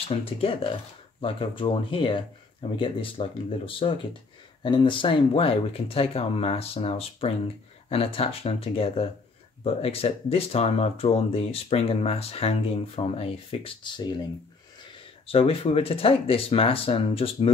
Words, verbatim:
them together like I've drawn here, and we get this like little circuit. And in the same way we can take our mass and our spring and attach them together, but except this time I've drawn the spring and mass hanging from a fixed ceiling. So if we were to take this mass and just move